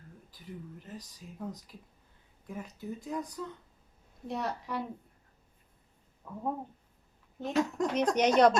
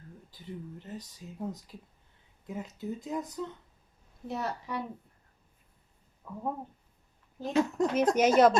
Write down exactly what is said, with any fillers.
tror jeg ser ganske greit ut, altså. Ja, han... Åh, litt. Hvis jeg jobber